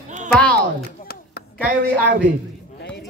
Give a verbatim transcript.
Foul. Kyrie Irving.